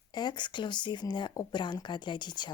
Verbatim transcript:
Ekskluzywne ubranka dla dzieciaków.